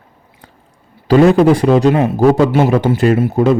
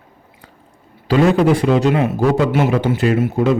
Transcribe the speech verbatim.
తొలి ఏకాదశి రోజున గోపద్మ వ్రతం చేయడం కూడా